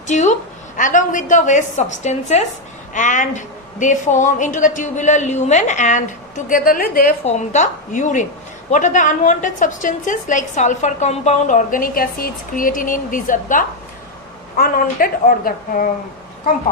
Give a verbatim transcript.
tube along with the waste substances, and they form into the tubular lumen, and togetherly they form the urine. What are the unwanted substances like sulfur compound, organic acids, creatinine? These are the unwanted organ uh, compounds.